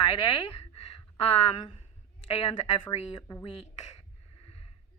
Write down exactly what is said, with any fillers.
Friday, um, and every week